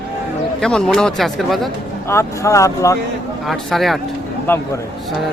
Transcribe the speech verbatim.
কেমন মনে হচ্ছে আজকের বাজার? আট সাড়ে আট লাখ আট সাড়ে আট দাম করে সাড়ে